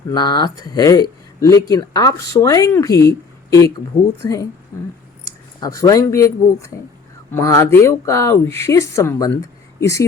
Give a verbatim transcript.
नाथ है, लेकिन आप स्वयं भी एक भूत हैं। आप स्वयं भी एक भूत हैं। महादेव का विशेष संबंध इसी